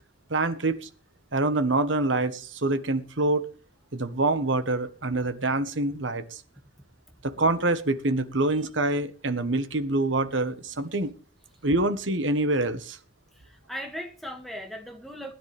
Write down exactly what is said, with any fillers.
Plan trips around the northern lights so they can float in the warm water under the dancing lights. The contrast between the glowing sky and the milky blue water is something you won't see anywhere else. I read somewhere that the Blue Lagoon